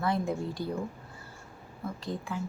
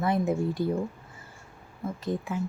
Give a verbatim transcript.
in the video. Okay, thank you.